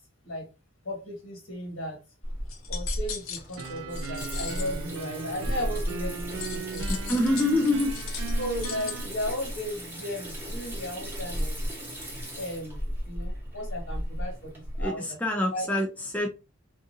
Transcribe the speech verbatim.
like publicly saying that or saying it in front of us that I love you. I, I know I want to hear the person say it. So like their own day them during their own time of um, you know, once I can provide for this house, It's I can kind of provide. set, set